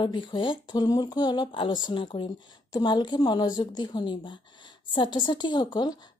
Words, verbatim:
বিষয়ে থুলমূলকৈ অলপ আলোচনা কৰিম। তোমালোকে মনোযোগ দি শুনিবা। ছাত্ৰ ছাত্ৰীসকল,